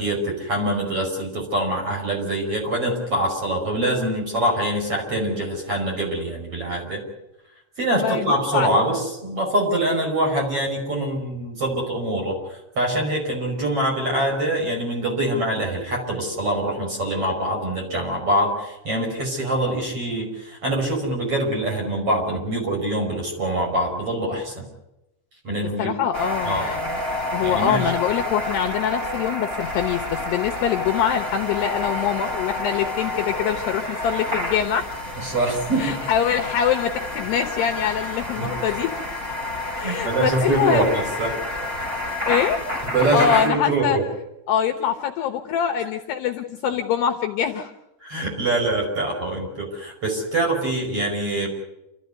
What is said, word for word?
تتحمم تغسل تفطر مع اهلك زي هيك وبعدين تطلع على الصلاه، فلازم بصراحه يعني ساعتين نجهز حالنا قبل يعني بالعاده. في ناس بتطلع طيب بسرعه، بعد بس بفضل انا الواحد يعني يكون مظبط اموره، فعشان هيك انه الجمعه بالعاده يعني بنقضيها مع الاهل، حتى بالصلاه بنروح نصلي مع بعض بنرجع مع بعض. يعني بتحسي هذا الاشي انا بشوف انه بقرب الاهل من بعض، انهم يقعدوا يوم بالاسبوع مع بعض بضلوا احسن من انهم الصراحة يقعدوا. اه اه هو يعني اه ما انا ماشي. بقول لك، هو احنا عندنا نفس اليوم بس الخميس. بس بالنسبة للجمعة الحمد لله انا وماما واحنا الاتنين كده كده مش هنروح نصلي في الجامع. صح. حاول حاول ما تحسدناش يعني على النقطة دي. بلاش بس اصير روح المهم هسه. ايه. بلاش اه انا اصير حاسة روح. اه يطلع فتوى بكرة النساء لازم تصلي الجمعة في الجامع. لا لا ارتاحوا انتم. بس تعرفي يعني